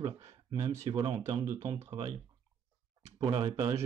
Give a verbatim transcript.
même si voilà, en termes de temps de travail, pour la réparer,